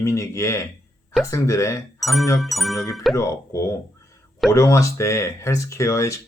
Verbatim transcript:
이민이기에 학생들의 학력, 경력이 필요 없고 고령화 시대에 헬스케어의